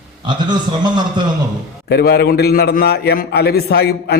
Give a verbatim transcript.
അതിനൊരു ശ്രമം നടത്തുക എന്നുള്ളൂ. കരുവാരകുണ്ടിൽ നടന്ന എം അലവി സാഹിബ്